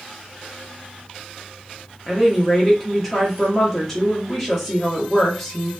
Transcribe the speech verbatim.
At any rate, it can be tried for a month or two, and we shall see how it works. He